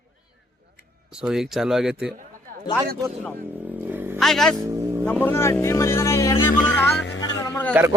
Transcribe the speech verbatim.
So ಈಗ ಚಾಲು ಆಗೈತಿ.